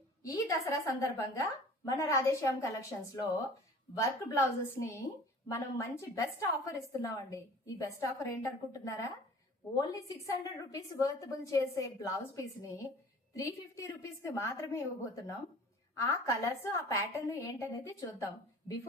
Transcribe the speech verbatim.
ఈ దసరా సందర్భంగా మన రాధేశ్యామ్ కలెక్షన్స్ లో వర్క్ బ్లౌజెస్ ని మనం మంచి బెస్ట్ ఆఫర్ ఇస్తున్నామండి. ఈ best offer ఏంటనుకుంటున్నారా? Only six hundred rupees worthable చేసే బ్లౌజ్ పీస్ ని త్రీ ఫిఫ్టీ రూపీస్ కి మాత్రమే ఇవ్వబోతున్నాం. ఆ కలర్స్ ఆ ప్యాటర్న్ ఏంటనేది చూద్దాం. బిఫోర్